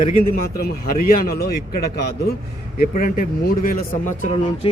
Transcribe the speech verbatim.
జరిగింది మాత్రం హర్యానాలో, ఇక్కడ కాదు. ఎప్పుడంటే మూడు వేల సంవత్సరాల నుంచి